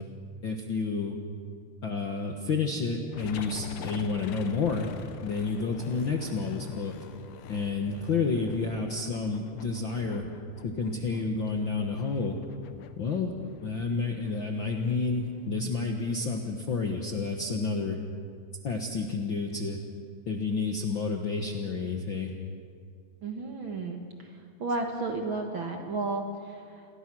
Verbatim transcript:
if you uh, finish it and you and you want to know more, then you go to the next models book. And clearly, if you have some desire to continue going down the hole, well, that might, that might mean this might be something for you. So that's another test you can do to if you need some motivation or anything. Hmm. Well, I absolutely love that. Well,